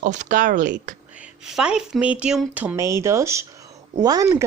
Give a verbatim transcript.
of garlic, five medium tomatoes, one